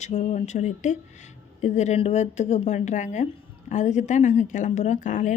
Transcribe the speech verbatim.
வச்சுக்கிறோன்னு சொல்லிட்டு இது ரெண்டு பேர்த்துக்கு பண்ணுறாங்க. அதுக்கு தான் நாங்கள் கிளம்புறோம். காலையில்